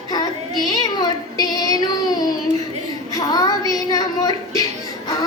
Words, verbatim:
ಹಕ್ಕಿ ಮೊಟ್ಟೆನು ಹಾವಿನ ಮೊಟ್ಟೆ